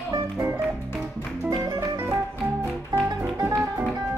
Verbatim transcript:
(no speech)